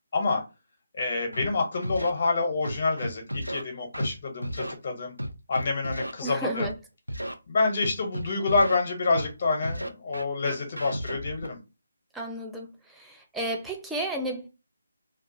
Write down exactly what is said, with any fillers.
Ama, eee, benim aklımda olan hâlâ orijinal lezzet. İlk yediğim, o kaşıkladığım, tırtıkladığım, annemin, hani, kızamadığı. Evet. Bence, işte, bu duygular bence birazcık da, hani, o lezzeti bastırıyor diyebilirim. Anladım. Eee, peki, hani